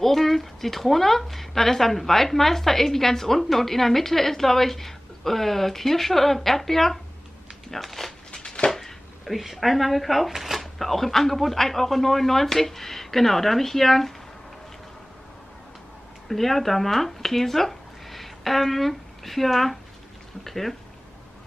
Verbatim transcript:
Oben Zitrone, dann ist dann Waldmeister irgendwie ganz unten und in der Mitte ist, glaube ich, äh, Kirsche oder Erdbeer. Ja, habe ich einmal gekauft. War auch im Angebot ein Euro neunundneunzig. Genau, da habe ich hier Leerdammer Käse ähm, für, okay,